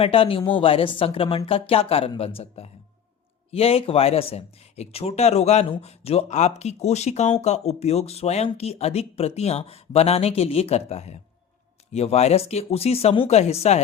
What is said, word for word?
Metapneumovirus संक्रमण का क्या कारण बन सकता है? यह एक वायरस है, एक छोटा रोगाणु जो आपकी कोशिकाओं का उपयोग स्वयं की अधिक प्रतियां बनाने के लिए करता है। यह वायरस के उसी समूह का हिस्सा है